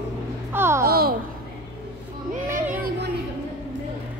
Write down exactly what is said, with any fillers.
Oh. Oh.